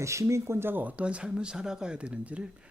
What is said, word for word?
시민권자가 어떠한 삶을 살아가야 되는지를